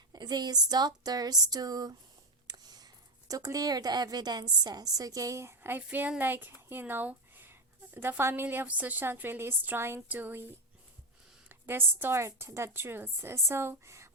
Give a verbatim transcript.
these doctors to to clear the evidences. Okay, I feel like, you know, the family of Sushant really is trying to distort the truth. So